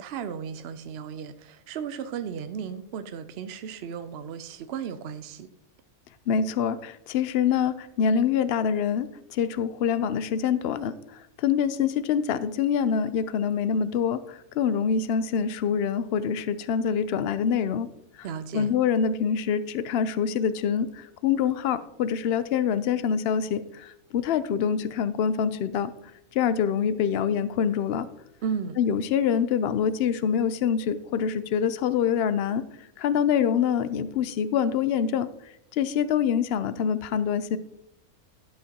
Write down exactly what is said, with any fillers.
太容易相信谣言，是不是和年龄或者平时使用网络习惯有关系？没错儿，其实呢，年龄越大的人，接触互联网的时间短，分辨信息真假的经验呢，也可能没那么多，更容易相信熟人或者是圈子里转来的内容。了解。很多人的平时只看熟悉的群、公众号儿或者是聊天软件上的消息，不太主动去看官方渠道，这样就容易被谣言困住了。那嗯，有些人对网络技术没有兴趣，或者是觉得操作有点儿难，看到内容呢也不习惯多验证，这些都影响了他们判断性